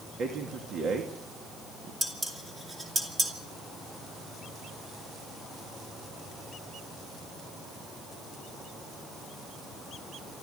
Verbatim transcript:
eighteen fifty-eight.